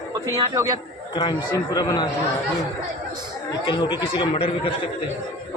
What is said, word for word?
और फिर यहाँ पे हो गया क्राइम सीन पूरा बना दिया, निकल होके किसी का मर्डर भी कर सकते हैं।